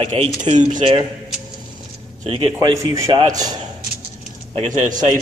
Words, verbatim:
like eight tubes there. So you get quite a few shots. Like I said, it saves